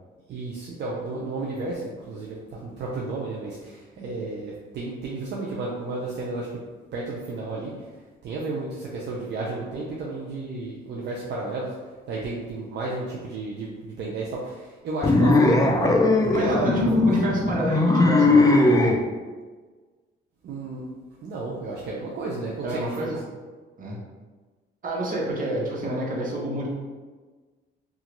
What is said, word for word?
Isso, então, no, no Omniverse, inclusive tá no próprio nome, né, mas é, tem, tem justamente uma, uma das cenas, acho que perto do final ali, tem a ver muito essa questão de viagem no tempo e também de universos paralelos. Aí tem, tem mais um tipo de, de, de Ben dez e tal. Eu acho que... Mas, tipo, universo paralelo, universo hum, não, eu acho que é alguma coisa, né? É uma coisa? É. Ah, não sei, porque, tipo assim, na minha cabeça o